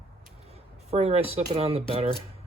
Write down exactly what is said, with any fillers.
The further I slip it on, the better.